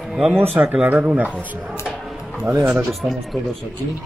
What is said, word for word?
Vamos a aclarar una cosa, ¿vale? Ahora que estamos todos aquí.